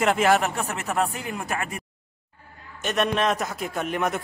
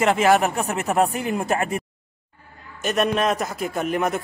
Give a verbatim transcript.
في هذا القصر بتفاصيل متعددة. إذن تحقيقا لما ذكر